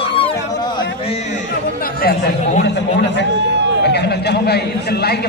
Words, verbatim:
That's it. That's it. That's it. Bagaimana jauh guys? It's like